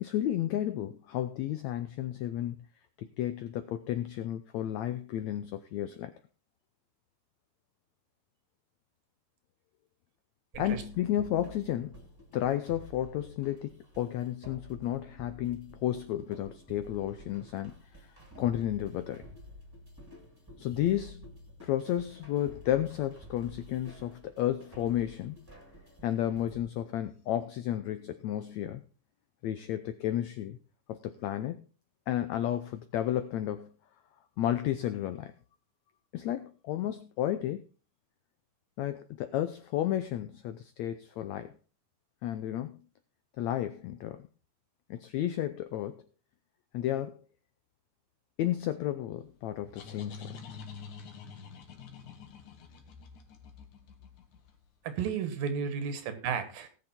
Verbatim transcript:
It's really incredible how these ancients even dictated the potential for life billions of years later. And Interesting. speaking of oxygen, the rise of photosynthetic organisms would not have been possible without stable oceans and continental weathering. So these processes were themselves consequence of the Earth formation, and the emergence of an oxygen-rich atmosphere reshaped the chemistry of the planet and allowed for the development of multicellular life. It's like almost poetic, like the Earth's formation set the stage for life, and you know, the life in turn. It's reshaped the Earth, and they are inseparable part of the same story. I believe when you really step back,